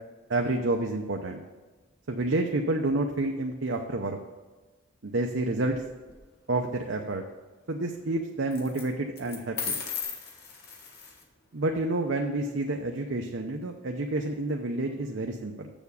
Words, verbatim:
every job is important. So village people do not feel empty after work. They see results of their effort. So this keeps them motivated and happy. But you know, when we see the education, you know, education in the village is very simple.